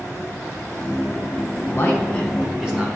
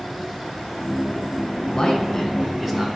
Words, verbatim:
White milk is not